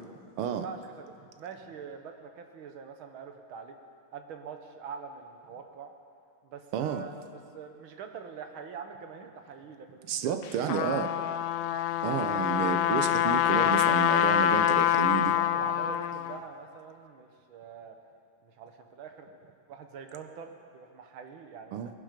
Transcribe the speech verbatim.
اه ماشي. باتمان كافي زي مثلا ما قالوا في التعليق قدم ماتش اعلى من المتوقع، بس اه بس مش قدر اللي حقيقي عامل جماهير تحييه ده كده. بالظبط يعني اه اه وسخت منكم برضه في الموضوع ان جونتر الحقيقي دي. العداوه دي كلها مثلا مش مش علشان في الاخر واحد زي جانتر يروح محييه يعني. اه